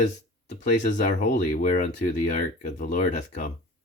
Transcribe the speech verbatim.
The places are holy, whereunto the ark of the Lord hath come.